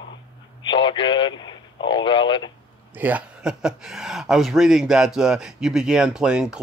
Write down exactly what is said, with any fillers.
It's all good, all valid. Yeah. I was reading that uh, you began playing